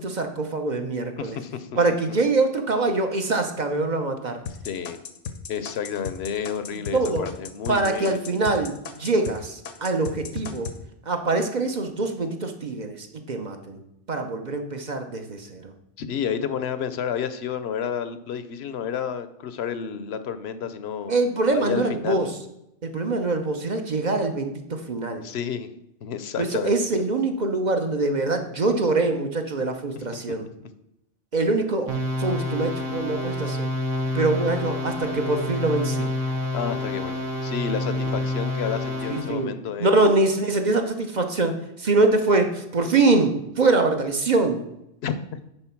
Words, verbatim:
sarcófago de miércoles para que llegue otro caballo y ¡zasca! Me van a matar. Sí, exactamente, es horrible esa parte. Muy para bien. Que al final llegas al objetivo, aparezcan esos dos benditos tigres y te maten para volver a empezar desde cero. Sí, ahí te pones a pensar, había sido, no era lo difícil, no era cruzar el, la tormenta, sino el problema no era el boss, el problema no era el boss, era llegar al bendito final. Sí. Exacto. Es el único lugar donde de verdad yo lloré, muchacho, de la frustración. El único son los que me ha hecho una frustración. Pero bueno, hasta que por fin lo vencí. Ah, hasta que bueno. Sí, la satisfacción que habrá sentido en ese momento. Eh. No, no, ni, ni sentí esa satisfacción. Simplemente fue, por fin, fuera, ¿verdad? Lesión.